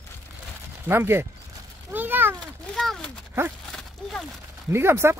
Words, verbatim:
नाम क्या है? निगम। निगम। हाँ? निगम। निगम सब